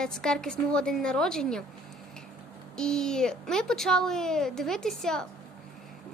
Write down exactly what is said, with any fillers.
цукерки з мого день народження. І ми почали дивитися